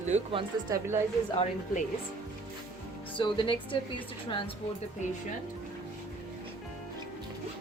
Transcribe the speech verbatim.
look once the stabilizers are in place. So the next step is to transport the patient.